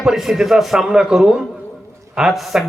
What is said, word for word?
परिस्थितीचा सामना करून आज